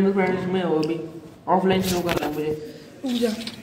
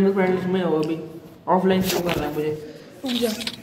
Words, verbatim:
में वो भी ऑफलाइन शो कर रहा है मुझे।